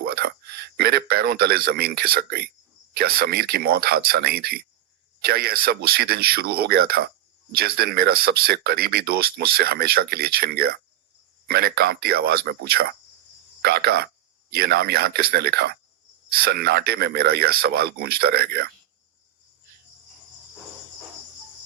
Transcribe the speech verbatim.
हुआ था। मेरे पैरों तले जमीन खिसक गई। क्या समीर की मौत हादसा नहीं थी? क्या यह सब उसी दिन शुरू हो गया था जिस दिन मेरा सबसे करीबी दोस्त मुझसे हमेशा के लिए छिन गया? मैंने कांपती आवाज में पूछा, काका, यह नाम यहां किसने लिखा? सन्नाटे में मेरा यह सवाल गूंजता रह गया।